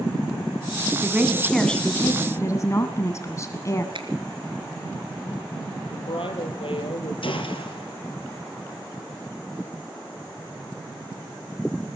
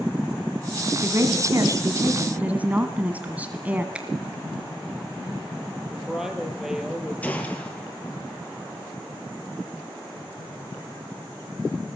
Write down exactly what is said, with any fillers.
The greatest care should be taken that it is not an exposure to air. Bridal veil with